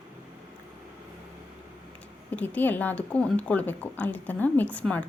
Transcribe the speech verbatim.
ಈ ರೀತಿ ಎಲ್ಲದಕ್ಕೂ ಹೊಂದ್ಕೊಳ್ಬೇಕು, ಅಲ್ಲಿ ತನಕ ಮಿಕ್ಸ್ ಮಾಡ್ಕೊಳ್ಳಿ.